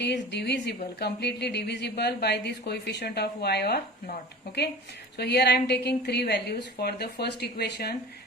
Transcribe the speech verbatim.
is divisible, completely divisible by this coefficient of y or not. Okay, so here I am taking three values for the first equation.